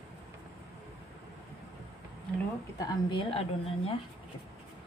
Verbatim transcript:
Lalu kita ambil adonannya,